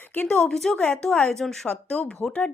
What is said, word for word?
কিন্তু অভিযোগ, এত আয়োজন সত্ত্বেও ভোটার